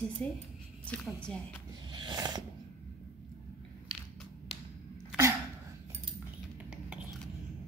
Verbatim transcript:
जैसे चिपक जाए।